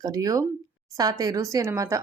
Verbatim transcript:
કર્યો. સાતે ઋષિ અને માતા